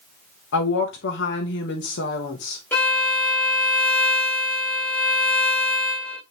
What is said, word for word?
I walked behind him in silence.